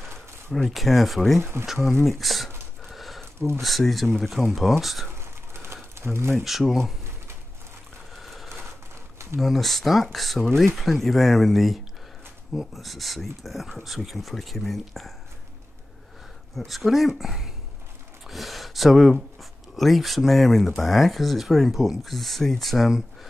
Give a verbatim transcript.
very carefully and try and mix all the seeds in with the compost and make sure none are stuck. So we'll leave plenty of air in the, oh, there's a seed there, perhaps we can flick him in. That's got him. So we'll leave some air in the bag, because it's very important, because the seeds um,